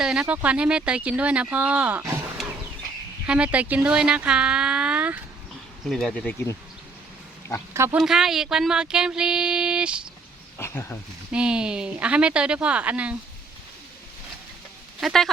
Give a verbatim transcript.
เตยนะพ่อควันให้แม่เตยกินด้วยนะพ่อให้แม่เตยกินด้วยนะคะนี่แหละจะได้กินขอบคุณค่ะอีก one more again please นี่เอาให้แม่เตยด้วยพ่ออันนึงแม่เตย